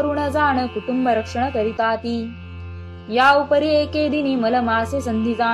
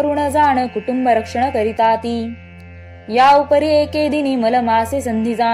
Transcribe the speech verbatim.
ऋण जाण कुटुंब रक्षण करिताती। या उपरी एके दिनी मलमासे संधी जाण